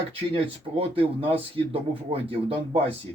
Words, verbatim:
чинять спротив на Східному фронті, в Донбасі.